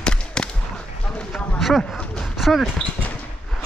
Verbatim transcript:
顺顺着。